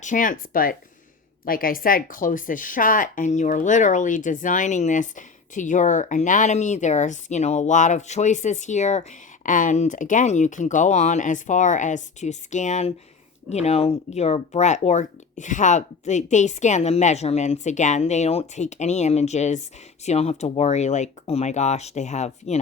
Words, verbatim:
chance, but like I said, closest shot, and you're literally designing this to your anatomy. There's, you know, a lot of choices here. And again, you can go on as far as to scan, you know, your breast, or have, they, they scan the measurements. Again, they don't take any images, so you don't have to worry like, oh my gosh, they have, you know,